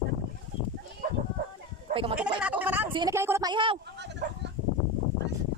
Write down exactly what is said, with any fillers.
Pwede ka matagpay. Si inik lang ikulot maihaw.